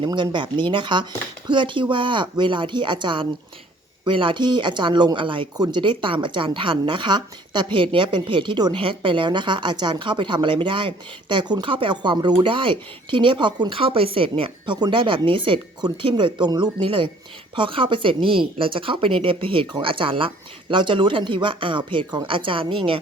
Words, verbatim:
น้ำเงินแบบนี้นะคะเพื่อที่ว่าเวลาที่อาจารย์เวลาที่อาจารย์ลงอะไรคุณจะได้ตามอาจารย์ทันนะคะแต่เพจนี้เป็นเพจที่โดนแฮ็กไปแล้วนะคะอาจารย์เข้าไปทำอะไรไม่ได้แต่คุณเข้าไปเอาความรู้ได้ทีนี้พอคุณเข้าไปเสร็จเนี่ยพอคุณได้แบบนี้เสร็จคุณทิ่มเลยตรงรูปนี้เลยพอเข้าไปเสร็จนี่เราจะเข้าไปในเพจของอาจารย์ละเราจะรู้ทันทีว่าอ้าวเพจของอาจารย์นี่ไง